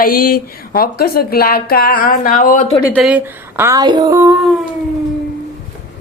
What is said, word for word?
आई हक्क सकला का नाव थोडी तरी आयो